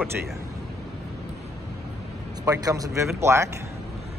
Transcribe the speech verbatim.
to you. This bike comes in Vivid Black.